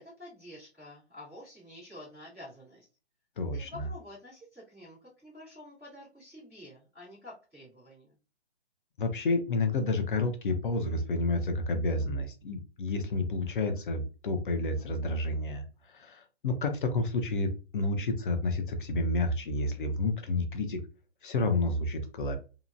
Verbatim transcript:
Это поддержка, а вовсе не еще одна обязанность. Ты Точно. попробуй относиться к ним как к небольшому подарку себе, а не как к требованию. Вообще, иногда даже короткие паузы воспринимаются как обязанность, и если не получается, то появляется раздражение. Но как в таком случае научиться относиться к себе мягче, если внутренний критик все равно звучит в голове?